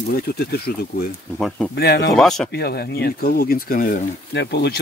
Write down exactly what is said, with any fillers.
Блять, вот это что такое? Бля, это ваше? Нет. Калугинская, наверное. Я получил.